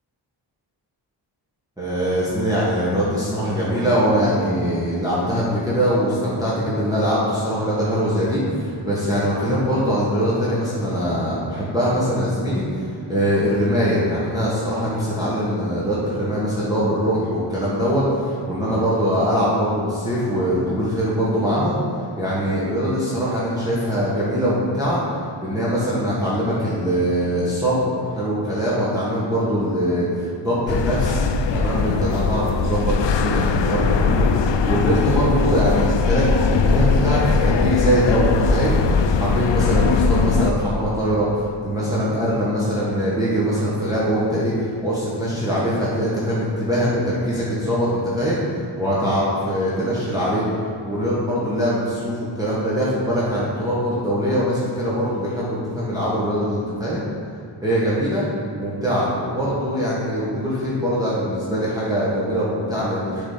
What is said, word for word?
آه، يعني الرد الصراحة جميلة، وأنا يعني لعبتها قبل كده واستمتعت جدا إن أنا لعبت الصراحة رياضة حلوة زي دي. بس يعني بكلمك برضه عن رياضة تانية مثلا أنا بحبها مثلا يا زميلي. آه، الرماية، يعني أنا الصراحة نفسي أتعلم آه، رياضة الرماية مثلا اللي هو بالرمح والكلام دوت. وإن أنا برضه ألعب برضه بالسيف وركوب الخيل برضه معاها. يعني الرياضة دي الصراحة يعني أنا شايفها جميلة وممتعة، لأن هي مثلا هتعلمك ال- الصبر، حلو الكلام، وهتعلمك برضه ال- ضبط النفس. تمام، انت هتعرف تظبط نفسيتك في الفتره دي. وان انت برضه يعني محتاج الكلام بتاعك تخليه زي الاول، فاهم؟ عندك مثلا يصطاد مثلا حمامه طايره، مثلا ارنب مثلا بيجري مثلا في غابه، وانت ايه بص تنشل عليه، فهتلاقي انت فاهم انتباهك وتركيزك اتظبط، انت فاهم؟ وهتعرف آه، تنشل عليه. ورياضه برضه اللعب بالسيوف والكلام ده، ده خد بالك عن بطولات برضه دوليه، وناس كتيره برضه بيحبوا انت فاهم يلعبوا الرياضه دي، انت فاهم؟ هي جميله وممتعه. وبرضه يعني ركوب الخيل برضه يعني بالنسبه لي حاجه جميله وممتعه، لان